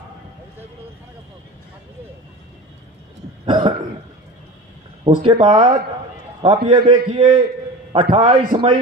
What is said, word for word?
उसके बाद आप ये देखिए अट्ठाईस मई